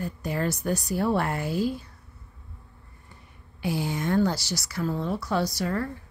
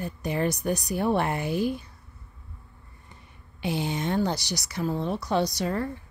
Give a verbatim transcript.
But there's the C O A. And let's just come a little closer